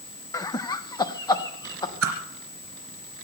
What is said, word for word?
(no speech)